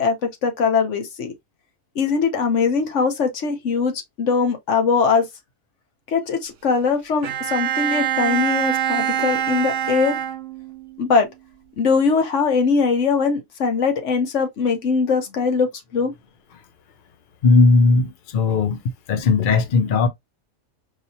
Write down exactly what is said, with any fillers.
affects the color we see. Isn't it amazing how such a huge dome above us gets its color from something as tiny as particle in the air? But do you have any idea when sunlight ends up making the sky looks blue? Hmm, so that's interesting talk.